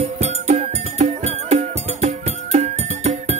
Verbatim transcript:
(no speech)